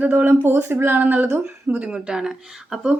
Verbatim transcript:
എത്രത്തോളം പോസിബിൾ ആണെന്നുള്ളതും ബുദ്ധിമുട്ടാണ്. അപ്പോൾ